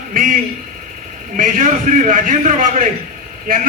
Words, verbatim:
मी major Shri Rajendra Bagade यांना